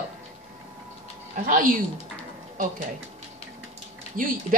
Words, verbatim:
How you? Okay. You.